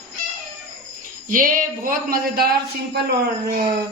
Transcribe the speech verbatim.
ये बहुत मज़ेदार, सिंपल और